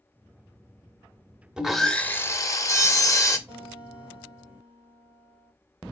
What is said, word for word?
(no speech)